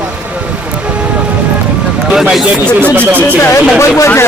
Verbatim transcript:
पाहिजे